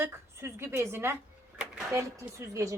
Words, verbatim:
süzgü bezine, delikli süzgecine